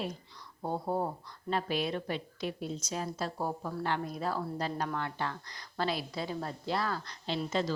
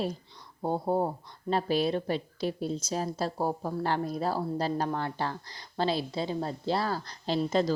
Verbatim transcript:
ఓహో, నా పేరు పెట్టి పిలిచేంత కోపం నా మీద ఉందన్నమాట. మన ఇద్దరి మధ్య ఎంత